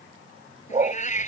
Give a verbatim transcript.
(no speech)